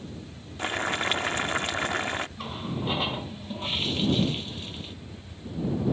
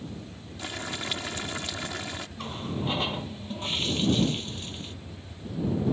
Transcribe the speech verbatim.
(no speech)